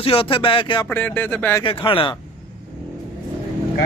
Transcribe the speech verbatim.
ਤੁਸੀਂ ਉੱਥੇ ਬੈ ਕੇ ਆਪਣੇ ਅੱਡੇ ਤੇ ਬੈ ਕੇ ਖਾਣਾ।